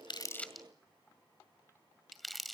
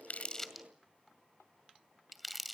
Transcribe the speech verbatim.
(no speech)